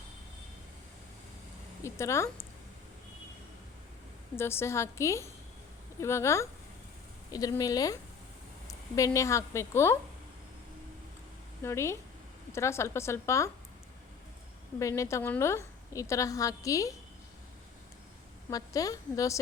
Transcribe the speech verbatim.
ಈ ಥರ ದೋಸೆ ಹಾಕಿ ಇವಾಗ ಇದ್ರ ಮೇಲೆ ಬೆಣ್ಣೆ ಹಾಕಬೇಕು. ನೋಡಿ ಈ ಥರ ಸ್ವಲ್ಪ ಸ್ವಲ್ಪ ಬೆಣ್ಣೆ ತಗೊಂಡು ಈ ಥರ ಹಾಕಿ ಮತ್ತು ದೋಸೆ